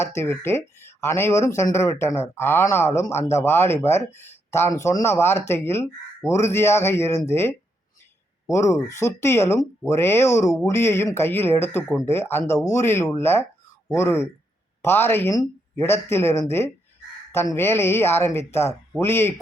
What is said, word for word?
பார்த்துவிட்டு அனைவரும் சென்று விட்டனர். ஆனாலும் அந்த வாலிபர் தான் சொன்ன வார்த்தையில் உறுதியாக இருந்து ஒரு சுத்தியலும் ஒரே ஒரு உளியையும் கையில் எடுத்துக்கொண்டு அந்த ஊரில் உள்ள ஒரு பாறையின் இடத்திலிருந்து தன் வேலையை ஆரம்பித்தார். உளியை